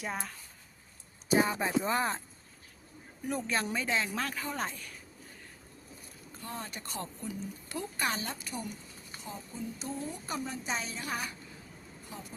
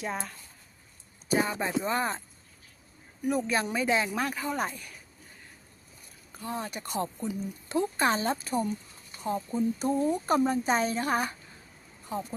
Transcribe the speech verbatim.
จะจะแบบว่าลูกยังไม่แดงมากเท่าไหร่ก็จะขอบคุณทุกการรับชมขอบคุณทุกกำลังใจนะคะขอบคุณ